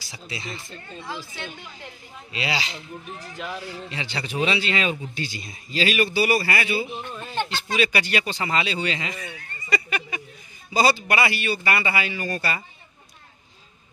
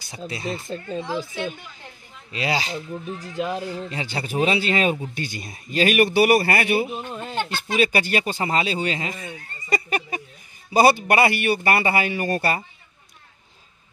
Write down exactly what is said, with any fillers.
देख सकते हैं, देख सकते हैं दोस्तों, यार गुड्डी जी जा रही हैं, यहाँ झकझोरन जी हैं और गुड्डी जी हैं। यही लोग दो लोग हैं जो इस पूरे कजिया को संभाले हुए हैं। बहुत बड़ा ही योगदान रहा इन लोगों का।